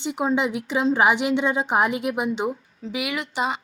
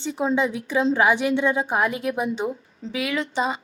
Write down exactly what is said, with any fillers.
ಕೊಂಡ ವಿಕ್ರಮ್ ರಾಜೇಂದ್ರರ ಕಾಲಿಗೆ ಬಂದು ಬೀಳುತ್ತಾ